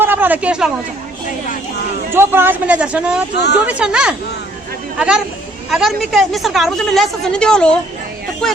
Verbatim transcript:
अपराध केस लगाउनु छ जो ब्रांच मैनेजर छन् जो भी छन् न अगर अगर मी मी सरकार में लाइसेंस नहीं दियो लो तो